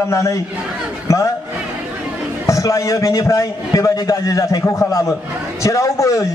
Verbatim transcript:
खालामनानै मा फुस्लायो बेनिफ्राय बेबायदि गाज्रि जाथायखौ खालामो जेरावबो